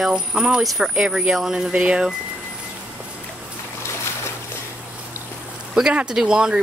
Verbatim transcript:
I'm always forever yelling in the video. We're gonna have to do laundry